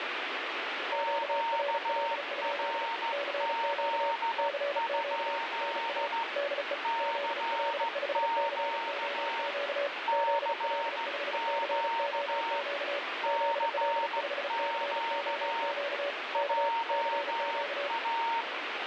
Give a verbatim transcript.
(no speech)